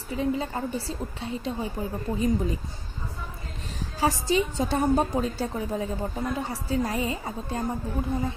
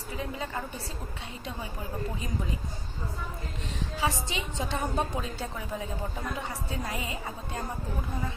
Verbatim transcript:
ষ্টুডেণ্টবিলাক আৰু বেছি উৎসাহিত হৈ পৰিব পঢ়িম বুলি শাস্তি যথাসম্ভৱ পৰিত্যাগ কৰিব লাগে বৰ্তমানটো শাস্তি নাইয়ে আগতে আমাক বহুত ধৰণৰ